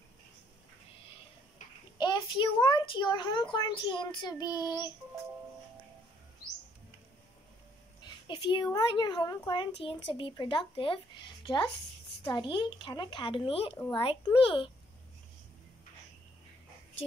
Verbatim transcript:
If you want your home quarantine to be If you want your home quarantine to be productive, just study Khan Academy like me.